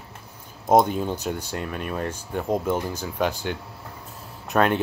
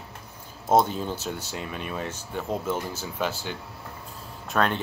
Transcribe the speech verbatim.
All the units are the same anyways. The whole building's infested. Trying to get